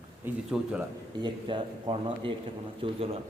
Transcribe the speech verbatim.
এই যে চৌচলা, এই একটা কর্নার, এই একটা কর্নার চৌচলা।